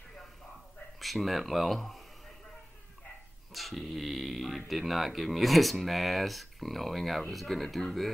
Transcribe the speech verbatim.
she meant well. She did not give me this mask knowing I was gonna do this.